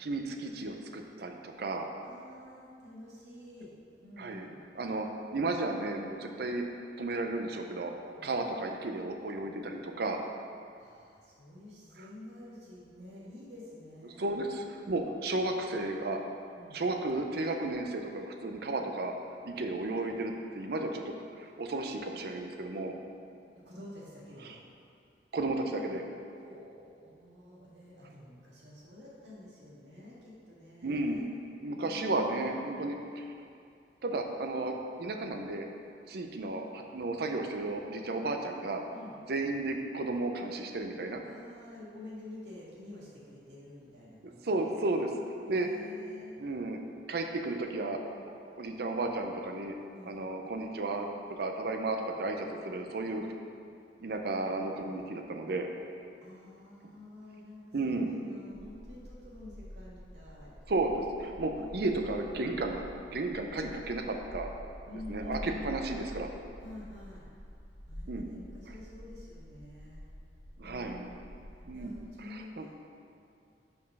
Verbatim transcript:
秘密基地を作ったりとか、はい、あの今じゃね絶対止められるんでしょうけど、川とか池で泳いでたりとか。そうです。もう小学生が小学低学年生とかが普通に川とか池で泳いでるって今じゃちょっと恐ろしいかもしれないんですけども、子供たちだけで。うん、昔はね、本当に、ただあの田舎なんで地域の農作業してるおじいちゃんおばあちゃんが全員で子供を監視してるみたいな。そうそうです。で、うん、帰ってくるときはおじいちゃんおばあちゃんとかに「あのこんにちは」とか「ただいま」とかって挨拶する、そういう田舎のコミュニティだったので、うん、そうです。もう家とか玄関玄関鍵かけなかったですね。開けっぱなしですから。うん。はい。うん。